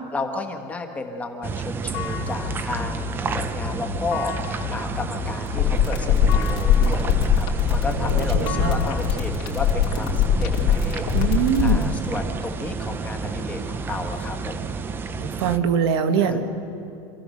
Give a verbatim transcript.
เราก็ยังได้เป็นรางวัลชมเชยจากทางจัดงานแล้วก็กรรมการที่เขาเปิดสตูดิโอด้วยนะครับมันก็ทำให้เรารู้สึกว่าโอเคถือว่าเป็นความสำเร็จในส่วนตรงนี้ของงานอดิเรกของเราครับฟังดูแล้วเนี่ย